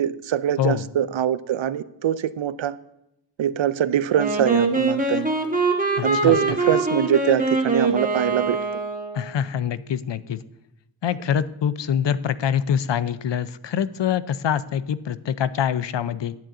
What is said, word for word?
ते सगळ्यात हो. जास्त आवडतं आणि तोच एक मोठा इथालचा डिफरन्स आहे आपण म्हणता येईल आणि अच्छा, तोच अच्छा. डिफरन्स म्हणजे त्या ठिकाणी आम्हाला पाहायला भेटतो. नक्कीच, नक्कीच. नाही खरंच खूप सुंदर प्रकारे तू सांगितलंस. खरंच अ, कसं असतंय की प्रत्येकाच्या आयुष्यामध्ये